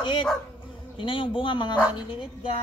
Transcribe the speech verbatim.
Tingnan yung bunga, mga maliliit guys.